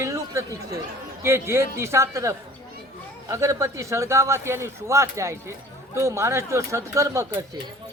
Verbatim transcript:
પહેલું પ્રતીક છે કે જે દિશા તરફ અગરબત્તી સળગાવવાથી એની સુવાસ જાય છે, તો માણસ જો સદકર્મ કરશે